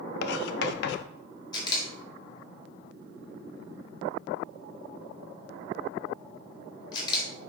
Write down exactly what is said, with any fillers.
(no speech)